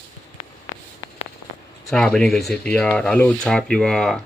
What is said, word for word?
ચા બની ગઈ છે તૈયાર, હાલો ચા પીવા.